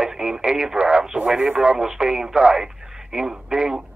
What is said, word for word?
in Abraham. So when Abraham was paying tithe, he, they